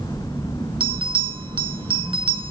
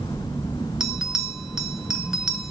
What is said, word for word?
(no speech)